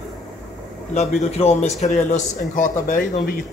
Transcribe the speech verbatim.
Labridochromys Karelus encata Bay, de vita.